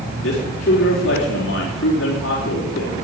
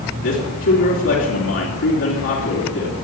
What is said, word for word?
This peculiar reflection of mine proved unpopular with him,